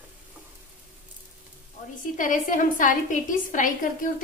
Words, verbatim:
और इसी तरह से हम सारी पेटीज फ्राई करके